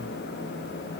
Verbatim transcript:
(no speech)